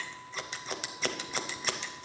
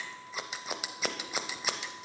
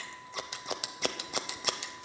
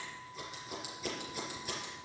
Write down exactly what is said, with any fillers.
(no speech)